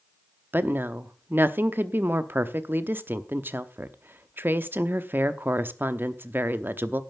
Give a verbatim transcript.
But no, nothing could be more perfectly distinct than Chelford, traced in her fair correspondent's very legible